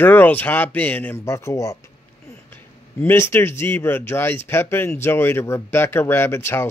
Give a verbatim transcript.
Girls hop in and buckle up. Mister Zebra drives Peppa and Zoe to Rebecca Rabbit's house.